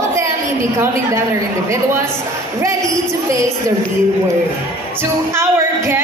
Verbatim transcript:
of them in becoming better individuals, ready to face the real world. To our guests,